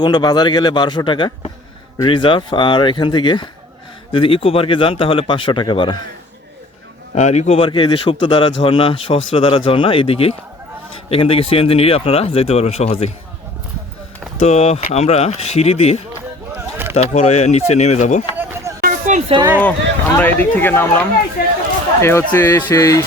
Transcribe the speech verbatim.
কোনটা বাজারে গেলে বারোশো টাকা রিজার্ভ, আর এখান থেকে যদি ইকো পার্কে যান তাহলে পাঁচশো টাকা ভাড়া। আর ইকো পার্কে এই যে সুপ্তধারা ঝর্ণা, সহস্রধারা ঝর্ণা, এইদিকেই এখান থেকে সিএনজি নিয়ে আপনারা যেতে পারবেন সহজেই। তো আমরা সিঁড়ি দিয়ে তারপরে নিচে নেমে যাব। তো আমরা এদিক থেকে নামলাম, এ হচ্ছে সেই